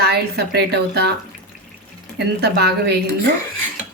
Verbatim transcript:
oil separate అవుతా ఎంత బాగా వేగిందో